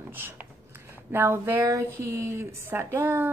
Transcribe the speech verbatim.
Now there he sat down.